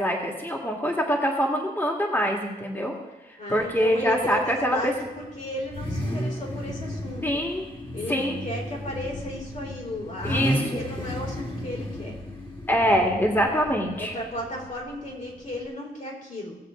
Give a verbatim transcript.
like assim, alguma coisa, a plataforma não manda mais, entendeu? Ah, porque já sabe que aquela pessoa... Porque ele não se interessou por esse assunto. Sim, ele sim. Ele quer que apareça isso aí lá, isso. Porque não é o assunto que ele quer. É, exatamente. É para a plataforma entender que ele não quer aquilo.